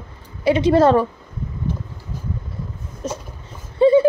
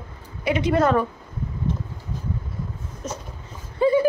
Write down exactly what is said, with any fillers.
এটা টিপে ধরো।